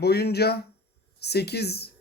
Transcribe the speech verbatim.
boyunca sekiz